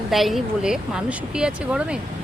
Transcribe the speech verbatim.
দেয়নি বলে মানুষ শুকিয়ে আছে গরমে।